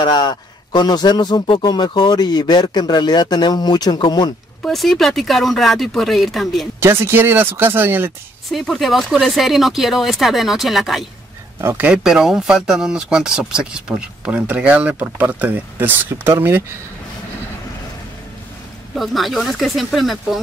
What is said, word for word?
para conocernos un poco mejor y ver que en realidad tenemos mucho en común. Pues sí, platicar un rato y pues reír también. ¿Ya se quiere ir a su casa, doña Leti? Sí, porque va a oscurecer y no quiero estar de noche en la calle. Ok, pero aún faltan unos cuantos obsequios por, por entregarle por parte de, del suscriptor, mire. Los mayones que siempre me pongo.